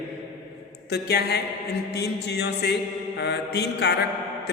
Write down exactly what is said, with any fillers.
तो क्या है, इन तीन चीज़ों से तीन कारक